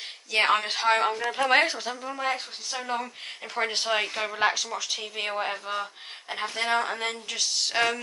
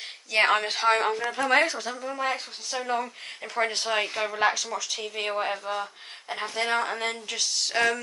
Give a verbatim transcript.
yeah, I'm at home. I'm going to play my Xbox. I haven't played my Xbox in so long. And probably just like go relax and watch T V or whatever, and have dinner, and then just um.